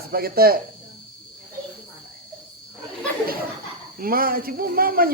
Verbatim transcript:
Spaghetti. Ma, tipo mamma